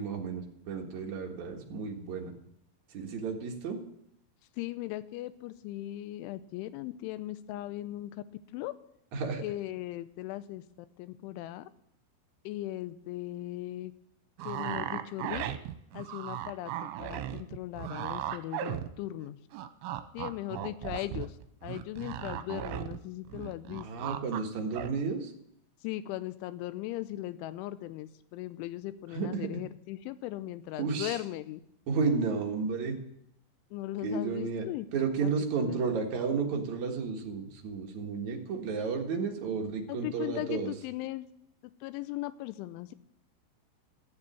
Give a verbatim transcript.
más o menos, pero entonces la verdad es muy buena. ¿Sí, sí la has visto? Sí, mira que de por sí ayer, antier, me estaba viendo un capítulo que es de la sexta temporada y es de que mejor dicho Rick hace un aparato para controlar a los seres nocturnos. Sí, mejor dicho, a ellos, a ellos mientras duermen, no sé si te lo has visto. Ah, cuando están dormidos. Sí, cuando están dormidos y les dan órdenes. Por ejemplo, ellos se ponen a hacer ejercicio, pero mientras Uy, duermen. uy, no, hombre, ¿No qué los has visto? ironía. Y Pero ¿quién los así con eso. controla? ¿Cada uno controla su, su, su, su muñeco? ¿Le da órdenes o Rick Haz de controla a cuenta que tú todos? tienes, tú tú eres una persona, ¿sí?